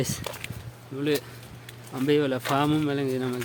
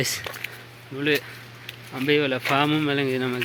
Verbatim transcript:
நம்மளே அம்பையோல ஃபார்மும் விளங்குது நமக்கு.